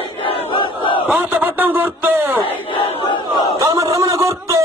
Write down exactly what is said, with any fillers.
పాతపట్నం గుర్తు, కల్మటి రమణ గుర్తు.